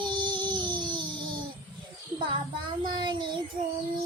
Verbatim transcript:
বাবা মানে জমি।